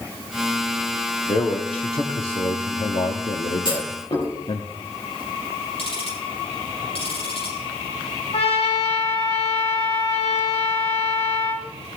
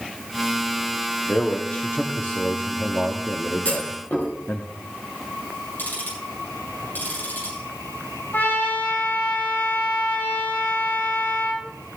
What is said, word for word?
There was, she took the sword from her long yellow bed, and